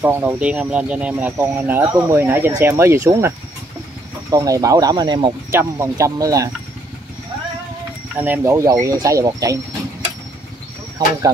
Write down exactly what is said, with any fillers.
Con đầu tiên em lên cho anh em là con en ét bốn mươi nãy trên xe mới vừa xuống nè. Con này bảo đảm anh em một trăm phần trăm nữa là anh em đổ dầu vô xả dầu bọt chạy, không cần